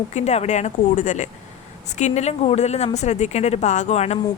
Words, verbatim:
മൂക്കിൻ്റെ അവിടെയാണ് കൂടുതൽ. സ്കിന്നിലും കൂടുതൽ നമ്മൾ ശ്രദ്ധിക്കേണ്ട ഒരു ഭാഗമാണ് മൂക്ക്